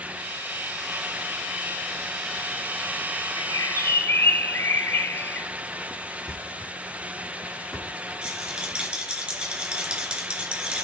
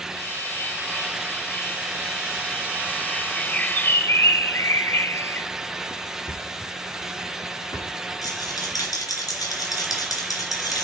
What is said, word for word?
(no speech)